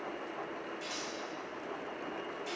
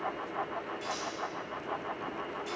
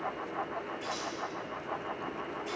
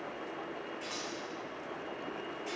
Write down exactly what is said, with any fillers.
(no speech)